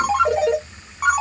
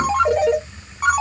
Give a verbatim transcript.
(no speech)